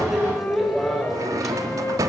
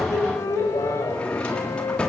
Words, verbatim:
Wow.